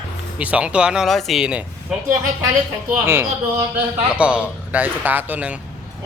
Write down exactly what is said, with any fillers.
มีสองตัวเนาะร้อยสี่นี่สองตัวให้ปลาเล็กสองตัวแล้วก็โดนไดสตาร์แล้วก็ไดสตาร์ตัวหนึ่ง